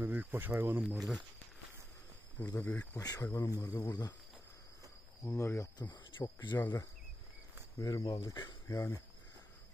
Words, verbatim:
Büyükbaş hayvanım vardı. Burada büyükbaş hayvanım vardı burada. Onları yaptım. Çok güzel de verim aldık. Yani